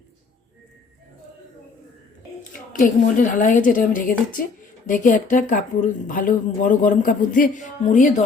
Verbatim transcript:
Cake মোল্ডে ঢালা হয়ে গেছে, এটা আমি ঢেকে দিচ্ছি। ঢেকে একটা কাপড়, ভালো বড় গরম কাপড় দিয়ে মুড়িয়ে